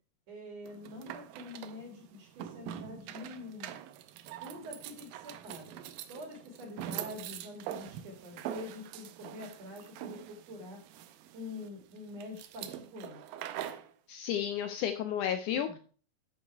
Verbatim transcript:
É, não tem médico de especialidade nenhuma. Tudo aqui tem que ser pago. Toda especialidade, exame que a gente quer fazer, a gente tem que correr atrás para poder procurar um, um médico particular. Sim, eu sei como é, viu?